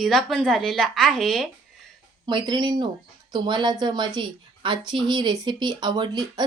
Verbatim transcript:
शिरा पण झालेला आहे. मैत्रिणींनो, तुम्हाला जर माझी आजची ही रेसिपी आवडली